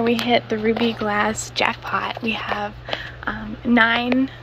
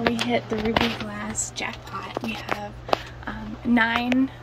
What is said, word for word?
We hit the Ruby Glass jackpot. We have um, nine